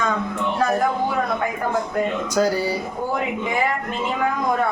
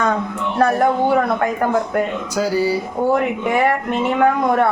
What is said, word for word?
நல்லா ஊறணும் பைத்தம்பருப்பு. சரி. ஊறிட்டு மினிமம் ஒரு